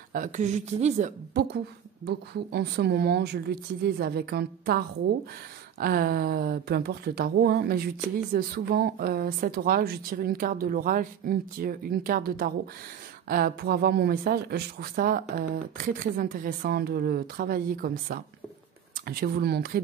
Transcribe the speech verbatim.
euh, que j'utilise beaucoup, beaucoup en ce moment. Je l'utilise avec un tarot, euh, peu importe le tarot, hein, mais j'utilise souvent euh, cet oracle. Je tire une carte de l'oracle, une, une carte de tarot euh, pour avoir mon message. Je trouve ça euh, très très intéressant de le travailler comme ça. Je vais vous le montrer.